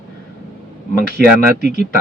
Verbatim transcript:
mengkhianati kita